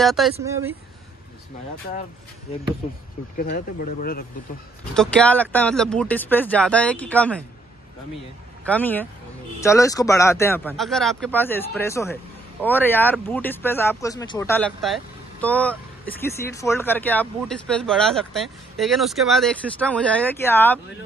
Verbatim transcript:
आता है इसमें अभी इसमें आ जाता है एक दो सूटकेस आ जाते बड़े बड़े रख दो तो तो क्या लगता है मतलब बूट स्पेस ज्यादा है कि कम है? कम ही है। कम ही है, चलो इसको बढ़ाते हैं अपन। अगर आपके पास एस्प्रेसो है और यार बूट स्पेस आपको इसमें छोटा लगता है तो इसकी सीट फोल्ड करके आप बूट स्पेस बढ़ा सकते हैं, लेकिन उसके बाद एक सिस्टम हो जाएगा कि आप